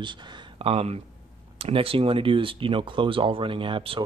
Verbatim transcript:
Um, next thing you want to do is, you know, close all running apps. So